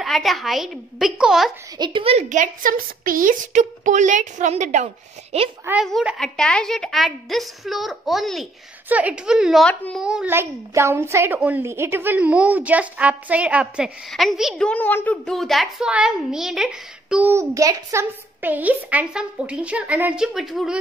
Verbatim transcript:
at a height because it will get some space to pull it from the down. If I would attach it at this floor only, so it will not move like downside only. It will move just upside upside, and we don't want to do that. So I have made it to get some space and some potential energy which would be